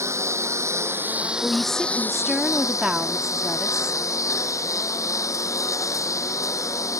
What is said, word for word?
Will you sit in the stern or the bow, Missus Levis?